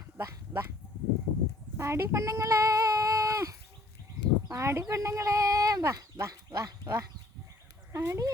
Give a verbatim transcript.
ദാ ദാ വാടി പെണ്ണുങ്ങളെ, വാടി പെണ്ണുങ്ങളെ, വാ വാ വാ വാ വാടി.